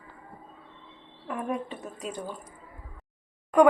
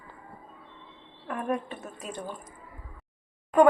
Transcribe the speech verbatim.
আরও একটু দুধ দিয়ে দেবো।